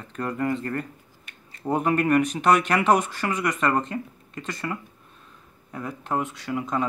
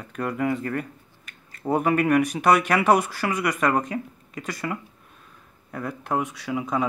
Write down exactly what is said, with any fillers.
Evet, gördüğünüz gibi. Oldu mu bilmiyorum. Şimdi tav kendi tavus kuşumuzu göster bakayım. Getir şunu. Evet, tavus kuşunun kanadı.